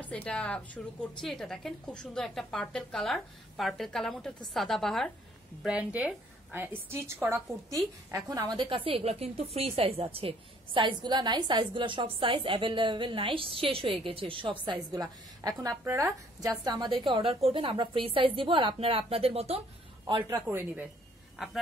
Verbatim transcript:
এটা শুরু করছি। এটা দেখেন খুব সুন্দর একটা পার্পল কালার, পার্পল কালার মধ্যে সাদাবাহার ব্র্যান্ডের স্টিচ করা কুর্তি। এখন আমাদের কাছে এগুলা কিন্তু ফ্রি সাইজ আছে, সাইজগুলা নাই, সাইজগুলা সব সাইজ অ্যাভেলেবেল নাই, শেষ হয়ে গেছে সব সাইজগুলা। এখন আপনারা জাস্ট আমাদেরকে অর্ডার করবেন, আমরা ফ্রি সাইজ দিব, আর আপনারা আপনাদের মতন অল্ট্রা করে নেবেন।